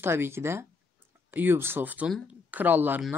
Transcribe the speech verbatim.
tabii ki de Ubisoft'un krallarından